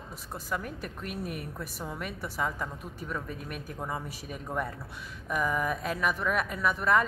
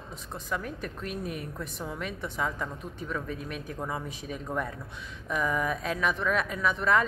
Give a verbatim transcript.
lo scostamento e quindi in questo momento saltano tutti i provvedimenti economici del governo. Eh, è, natura- è naturale